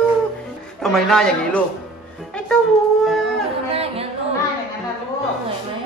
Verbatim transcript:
ทำไมหน้าอย่างนี้ลูกไอ้ตัววัวหน้าอย่างนี้ลูกหน้าอย่างนั้นนะลูกเหนื่อยไหม